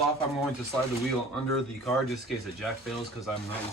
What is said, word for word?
off, I'm going to slide the wheel under the car just in case the jack fails because I'm not